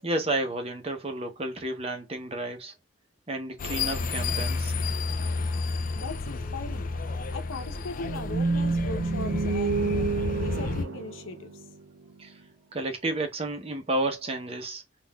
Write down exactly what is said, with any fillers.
Yes, I volunteer for local tree planting drives and cleanup campaigns. That's inspiring. I participate in awareness workshops and recycling initiatives. Collective action empowers changes.